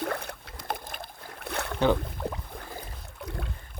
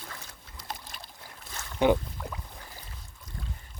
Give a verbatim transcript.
Hello.